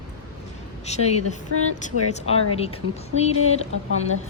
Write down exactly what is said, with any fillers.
Show you the front where it's already completed up on the